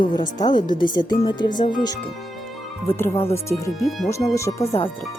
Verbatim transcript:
виростали до десяти метрів заввишки. Витривалості грибів можна лише позаздрити.